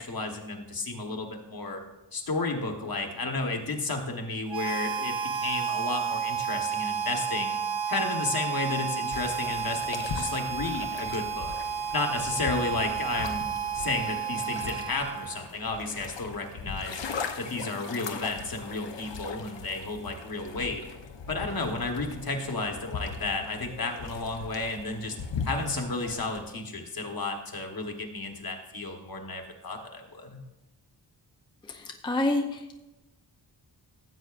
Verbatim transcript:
contextualizing them to seem a little bit more storybook-like. I don't know, it did something to me where it became a lot more interesting and investing, kind of in the same way that it's interesting and investing to just like read a good book. Not necessarily like I'm saying that these things didn't happen or something. Obviously, I still recognize that these are real events and real people and they hold like real weight. But I don't know, when I recontextualized it like that, I think that went a long way, and then just having some really solid teachers did a lot to really get me into that field more than I ever thought that I would. I